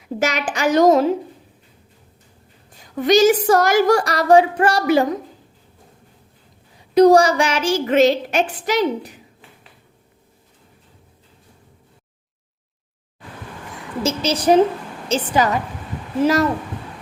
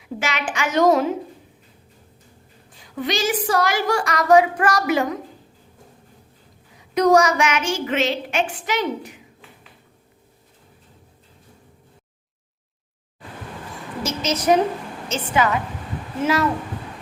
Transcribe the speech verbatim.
that alone will solve our problem to a very great extent. Dictation start now.